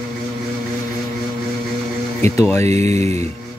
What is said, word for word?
Ito ay